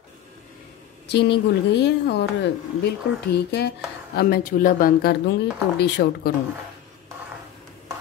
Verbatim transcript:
चीनी घुल गई है और बिल्कुल ठीक है। अब मैं चूल्हा बंद कर दूंगी तो डिश आउट करूँगी।